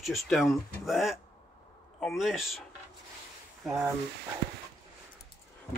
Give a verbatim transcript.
just down there on this. Um,